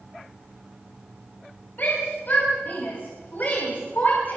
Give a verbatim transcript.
Venus, please point